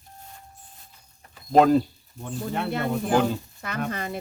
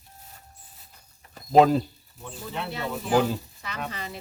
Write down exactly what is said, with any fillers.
บนบนบนสามหาเนี่ย